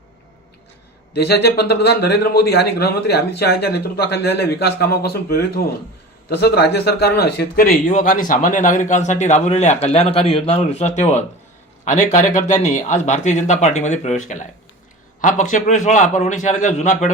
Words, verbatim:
देशाचे पंतप्रधान नरेंद्र मोदी आणि गृहमंत्री अमित शहा यांच्या नेतृत्वाखाली झालेल्या विकास कामापासून प्रेरित होऊन तसंच राज्य सरकारनं शेतकरी, युवक आणि सामान्य नागरिकांसाठी राबवलेल्या कल्याणकारी योजनांवर विश्वास ठेवत अनेक कार्यकर्त्यांनी आज भारतीय जनता पार्टीमध्ये प्रवेश केला आहे। हा पक्षप्रवेश सोहळा परभणी शहराच्या जुना पेठ